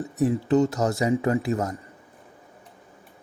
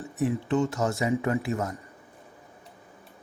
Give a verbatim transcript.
in two thousand twenty-one.